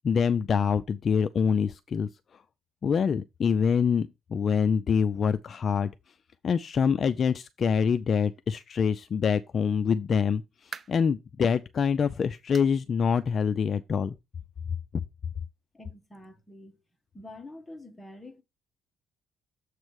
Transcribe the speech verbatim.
them doubt their own skills. Well, even when they work hard, and some agents carry that stress back home with them, and that kind of stress is not healthy at all. Exactly. Burnout is very